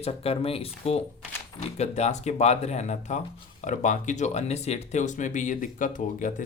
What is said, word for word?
चक्कर में इसको ये गद्दास के बाद रहना था और बाकी जो अन्य सेट थे उसमें भी ये दिक्कत हो गया था।